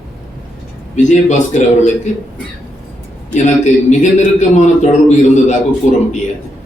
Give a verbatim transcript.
விஜயபாஸ்கர் அவர்களுக்கு எனக்கு மிக நெருக்கமான தொடர்பு இருந்ததாக கூற முடியாது.